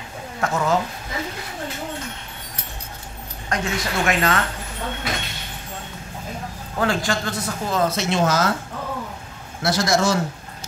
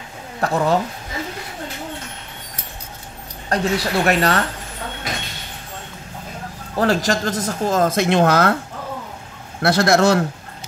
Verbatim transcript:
Takurong? Ay, dili siya dugay na? Oh, nag-chat ba sa, sa inyo ha? Oo. Nasa daron?